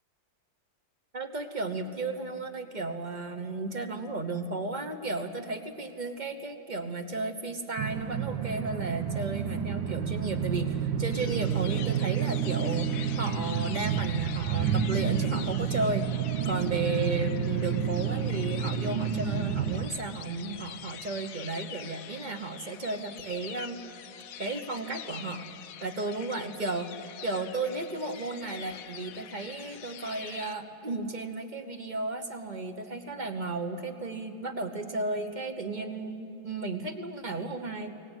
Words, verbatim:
Ờ, tôi kiểu nghiệp dư thôi ông ơi, kiểu à, chơi bóng rổ đường phố á, kiểu tôi thấy cái phi- cái cái kiểu mà chơi freestyle nó vẫn ok hơn là chơi mà theo kiểu chuyên nghiệp. Tại vì chơi chuyên nghiệp hầu như tôi thấy là kiểu họ đa phần là họ tập luyện chứ họ không có chơi. Còn về đường phố á, thì họ vô họ chơi thôi, họ muốn sao họ họ họ chơi kiểu đấy, kiểu vậy, ý là họ sẽ chơi theo cái um, cái phong cách của họ. Và tôi cũng vậy, kiểu kiểu tôi biết cái bộ môn này là vì tôi thấy tôi coi ờ, trên mấy cái video á, xong rồi tôi thấy khá là ngầu, cái tôi bắt đầu tôi chơi, cái tự nhiên mình thích lúc nào cũng không hay.